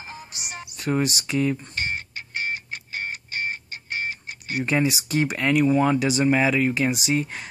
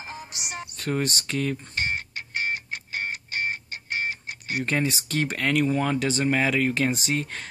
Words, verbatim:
to skip. You can skip anyone, doesn't matter. You can see